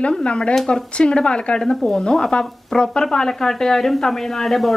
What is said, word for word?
നമ്മുടെ കുറച്ചും കൂടെ പാലക്കാട് നിന്ന് പോന്നു. അപ്പൊ പ്രോപ്പർ പാലക്കാട്ടുകാരും തമിഴ്നാട്